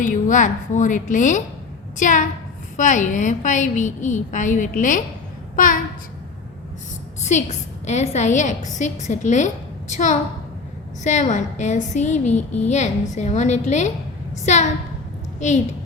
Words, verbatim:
you are four એટલે ચાર, five five વી E five એટલે પાંચ, six S I x six એટલે છ, સેવન S C V E N સેવન એટલે સાત, એટ